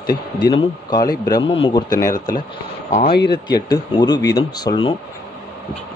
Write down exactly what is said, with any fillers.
தினமும் காலை பிரம்ம முகூர்த்த நேரத்தில் ஆயிரத்தி எட்டு ஒரு வீதம் சொல்லணும்.